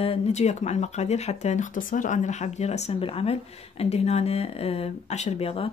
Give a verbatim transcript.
نجي وياكم على المقادير حتى نختصر. انا راح ابدي راسا بالعمل. عندي هنا عشر بيضات